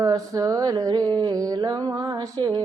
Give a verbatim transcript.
અસલ રે લમાશે